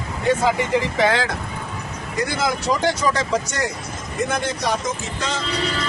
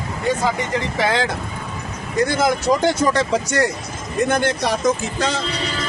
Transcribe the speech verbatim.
ये साडी जिहड़ी पैड़ इहदे नाल छोटे छोटे बच्चे इन्हां ने काटो कीता।